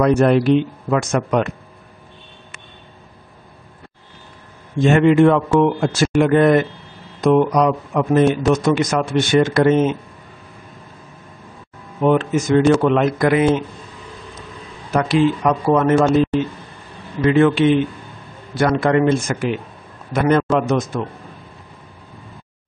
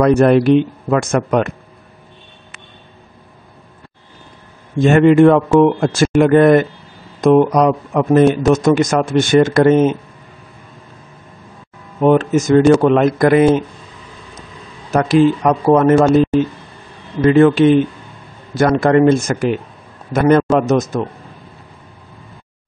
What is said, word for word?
पाई जाएगी व्हाट्सएप पर। यह वीडियो आपको अच्छी लगे तो आप अपने दोस्तों के साथ भी शेयर करें और इस वीडियो को लाइक करें ताकि आपको आने वाली वीडियो की जानकारी मिल सके। धन्यवाद दोस्तों।